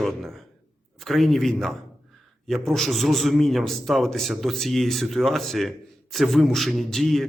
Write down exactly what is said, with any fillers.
одне. В країні війна. Я прошу з розумінням ставитися до цієї ситуації. Це вимушені дії.